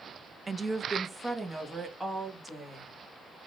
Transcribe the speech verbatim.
And you have been fretting over it all day.